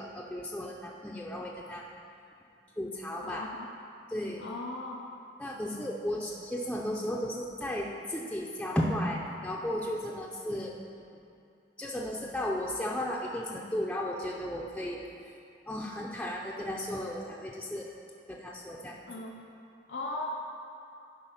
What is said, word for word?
呃，比如说我的男朋友，然后我也跟他吐槽吧，对。哦。那可是我其实很多时候都是在自己消化，然后过后就真的是，就真的是到我消化到一定程度，然后我觉得我可以，哦，很坦然的跟他说了，我才会就是跟他说这样。嗯。哦。